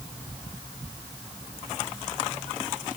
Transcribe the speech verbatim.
(no speech)